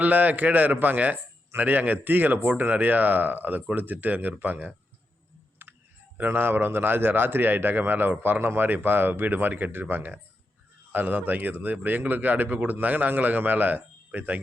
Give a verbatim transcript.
நல்ல கேடாக இருப்பாங்க. நிறைய அங்கே தீகளை போட்டு நிறையா அதை கொளுத்திட்டு அங்கே இருப்பாங்க. இல்லைன்னா அப்புறம் வந்து நாதி ராத்திரி ஆகிட்டாக்க மேலே ஒரு பரணை மாதிரி பா வீடு மாதிரி கட்டியிருப்பாங்க. அதில் தான் தங்கியிருந்து இப்படி எங்களுக்கு அடைப்பு கொடுத்துருந்தாங்க. நாங்கள் அங்கே மேலே போய் தங்கி